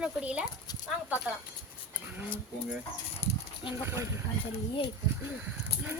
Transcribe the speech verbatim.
குடியில வாங்க பார்க்கலாம். போங்க. எங்க போயிட்டு இருக்கான்னு தெரியலையே. இப்போ